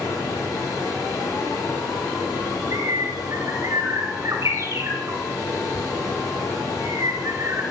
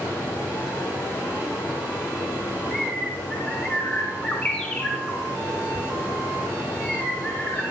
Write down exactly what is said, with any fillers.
(no speech)